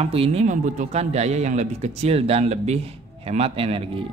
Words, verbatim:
Lampu ini membutuhkan daya yang lebih kecil dan lebih hemat energi.